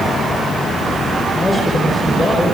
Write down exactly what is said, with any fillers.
Acho que eu